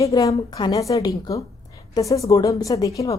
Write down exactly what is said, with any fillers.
gram खाण्याचा डिंक तसंच गोडंबीचा देखील वापर